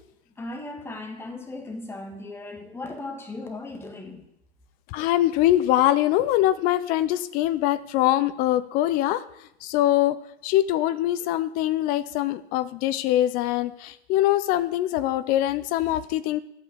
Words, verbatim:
I am fine. Thanks for your concern, dear. And what about you? How are you doing? I'm doing well. You know, one of my friends just came back from uh, Korea. So she told me something like some of dishes and, you know, some things about it and some of the things.